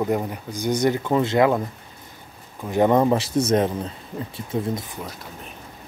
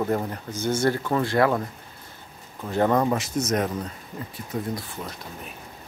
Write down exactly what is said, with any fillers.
Né? Às vezes ele congela, né? Congela abaixo de zero, né? Aqui tá vindo flor também.